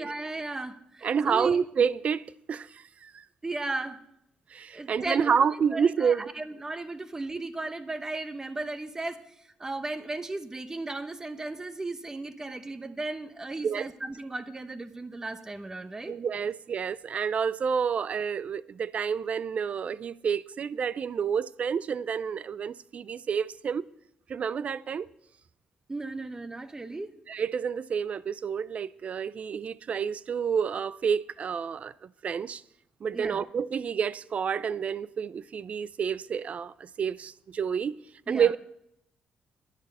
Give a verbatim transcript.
Yeah, yeah, yeah. And So how he he, faked it, yeah. Uh, and Tell then me, how tell me what he it was. I saved. am not able to fully recall it, but I remember that he says uh, when when she's breaking down the sentences, he's saying it correctly, but then uh, he says Yes. something altogether different the last time around, right? Yes, yes, and also uh, the time when uh, he fakes it that he knows French, and then when Phoebe saves him, remember that time? No, no, no, not really. It is in the same episode. Like uh, he he tries to uh, fake uh, French, but then Yeah, obviously he gets caught, and then Phoebe, Phoebe saves uh, saves Joey, and yeah. maybe